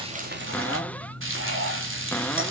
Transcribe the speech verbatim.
(no speech)